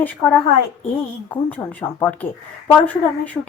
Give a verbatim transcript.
পেশ করা হয় এই গুঞ্জন সম্পর্কে। পরশুরামের শুটিং